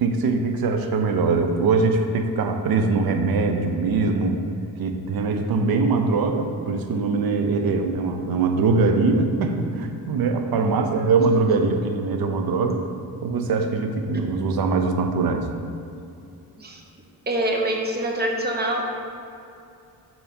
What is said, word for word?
que, que, você, que, que você acha que é melhor? Ou a gente tem que ficar preso no remédio mesmo, que remédio também é uma droga, por isso que o nome, né, é, é, uma, é uma drogaria, né? A farmácia é uma drogaria, porque remédio é uma droga. Ou você acha que a gente tem que usar mais os naturais? É, medicina tradicional